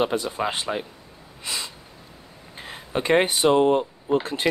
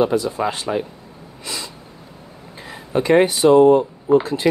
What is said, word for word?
up as a flashlight. Okay, so we'll continue.